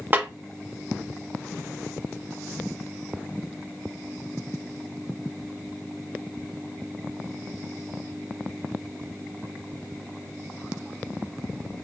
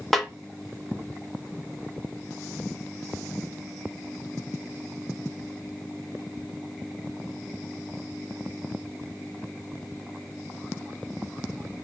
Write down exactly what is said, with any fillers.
(no speech)